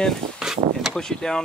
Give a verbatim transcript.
and push it down